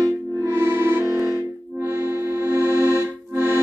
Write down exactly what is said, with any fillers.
(no speech)